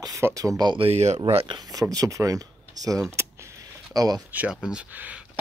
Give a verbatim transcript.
forgot to unbolt the uh, rack from the subframe, so oh well, shit happens.